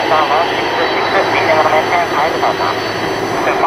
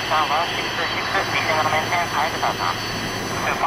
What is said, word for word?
Tamam, six fifty dengan maintain high department.